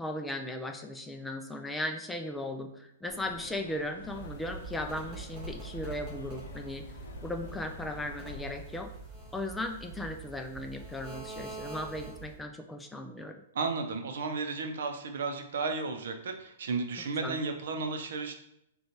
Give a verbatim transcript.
pahalı gelmeye başladı Shein'den sonra. Yani şey gibi oldum. Mesela bir şey görüyorum, tamam mı? Diyorum ki ya ben bu Shein'de iki euroya bulurum. Hani burada bu kadar para vermeme gerek yok. O yüzden internet üzerinden yapıyorum alışverişleri. Mağazaya gitmekten çok hoşlanmıyorum. Anladım. O zaman vereceğim tavsiye birazcık daha iyi olacaktır. Şimdi düşünmeden Lütfen. yapılan alışveriş